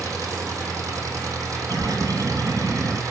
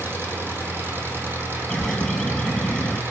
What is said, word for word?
(no speech)